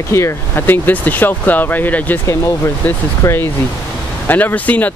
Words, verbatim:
Here, I think this is the shelf cloud right here that just came over. This is crazy. I never seen nothing